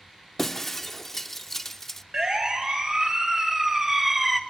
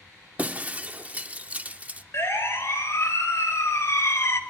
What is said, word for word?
(no speech)